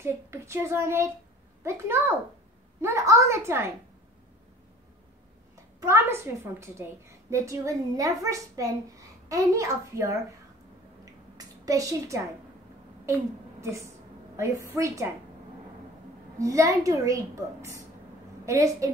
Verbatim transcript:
click pictures on it. But no, not all the time. Promise me from today that you will never spend any of your special time in this or your free time. Learn to read books. It is